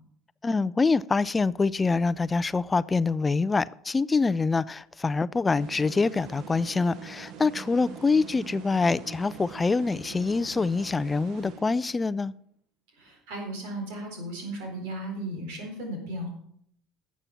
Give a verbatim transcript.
嗯，我也发现规矩啊，让大家说话变得委婉，亲近的人呢，反而不敢直接表达关心了。那除了规矩之外，家父还有哪些因素影响人物的关系的呢？还有像家族兴衰的压力、身份的变